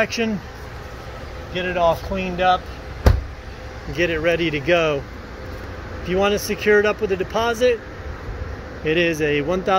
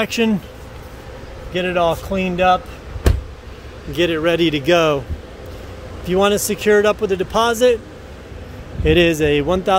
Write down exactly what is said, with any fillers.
Get it all cleaned up, get it ready to go. If you want to secure it up with a deposit, it is a one thousand